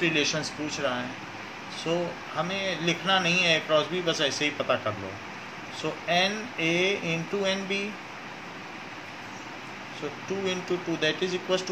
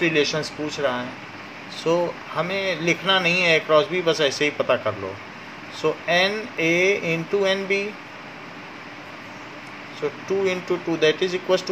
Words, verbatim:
Relations पूछ रहा है। सो so, हमें लिखना नहीं है ए क्रॉस बी, बस ऐसे ही पता कर लो। सो N A into N B, so two into two that is equal to